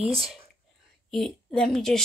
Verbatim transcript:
these. You let me just